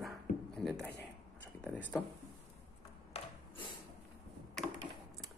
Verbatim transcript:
en detalle. Vamos a quitar esto.